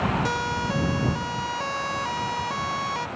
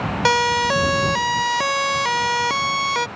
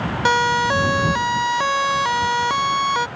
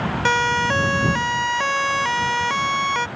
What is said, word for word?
(no speech)